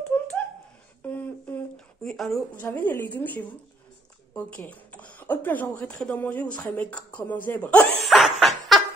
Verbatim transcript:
Oui, allô, vous avez des légumes chez vous? Ok. Autre plat, j'en mettrais dans manger, vous serez mec comme un zèbre.